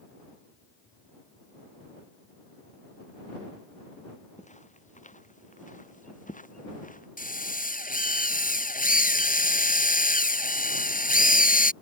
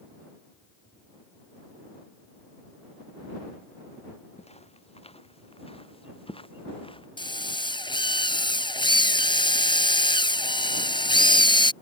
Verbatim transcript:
(no speech)